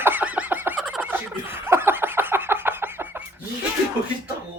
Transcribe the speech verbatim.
이게 여기 있다고.